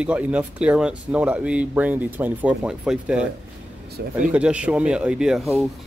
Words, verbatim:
We got enough clearance now that we bring the twenty-four point five there. So if and you could just show me an idea how